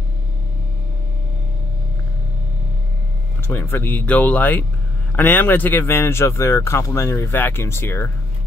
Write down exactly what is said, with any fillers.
Just waiting for the go light. And I am going to take advantage of their complimentary vacuums here.